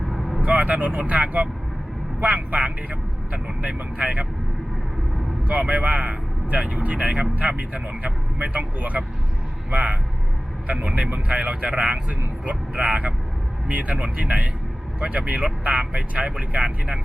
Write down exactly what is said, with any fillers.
ก็ถนนหนทางก็กว้างขวางดีครับถนนในเมืองไทยครับก็ไม่ว่าจะอยู่ที่ไหนครับถ้ามีถนนครับไม่ต้องกลัวครับว่าถนนในเมืองไทยเราจะร้างซึ่งรถราครับมีถนนที่ไหนก็จะมีรถตามไปใช้บริการที่นั่น